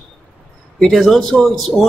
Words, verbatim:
It has also its own